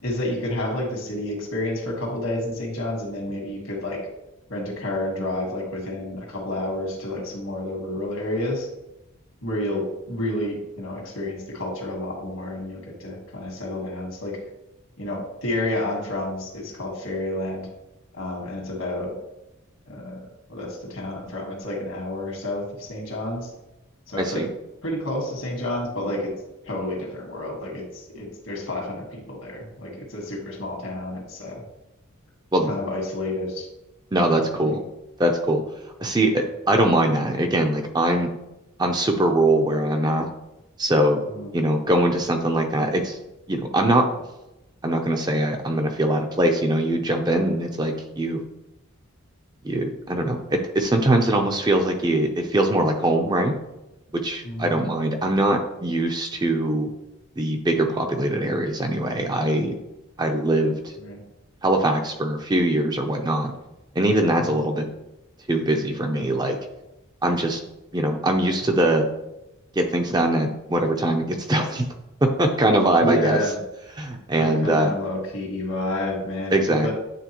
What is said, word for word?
is that you could have like the city experience for a couple days in Saint John's, and then maybe you could like rent a car and drive like within a couple hours to like some more of the rural areas where you'll really, you know, experience the culture a lot more and you'll get to kind of settle in. It's like, you know, the area I'm from is, is called Fairyland, um, and it's about, uh, well, that's the town I'm from. It's like an hour south of Saint John's, so I it's see. Like pretty close to Saint John's, but like it's totally different world. Like it's it's there's five hundred people there. Like it's a super small town. It's uh, well, kind of isolated. No, that's cool. That's cool. See, I don't mind that. Again, like I'm I'm super rural where I'm at, so you know, going to something like that, it's you know, I'm not I'm not gonna say I, I'm gonna feel out of place. You know, you jump in, and it's like you you I don't know. It, it sometimes it almost feels like you. It feels more like home, right? Which I don't mind. I'm not used to the bigger populated areas anyway. I I lived Halifax for a few years or whatnot, and even that's a little bit too busy for me. Like I'm just, you know, I'm used to the get things done at whatever time it gets done kind of vibe, I guess. And uh, low key vibe, man. Exactly. But